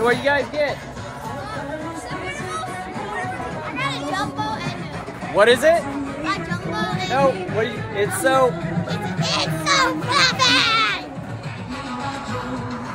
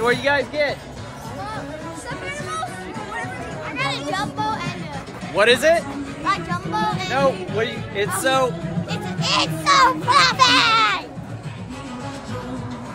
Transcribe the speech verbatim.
What you guys get? I got a jumbo and what is it? A jumbo and no, what do you, it's so... It's, it's so fluffy!